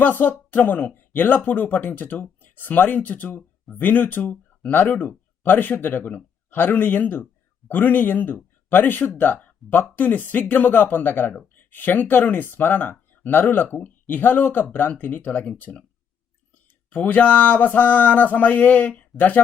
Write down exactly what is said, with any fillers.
కృపాస్తోత్రమును ఎల్లప్పుడూ పఠించుచు స్మరించుచు వినుచు నరుడు పరిశుద్ధుడగును. హరుని యందు గురుని యందు పరిశుద్ధ భక్తుని శీఘ్రముగా పొందగలడు. శంకరుని స్మరణ నరులకు ఇహలోక భ్రాంతిని తొలగించును. పూజావసాన సమయే దశ